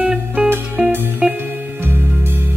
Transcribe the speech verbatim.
(no speech)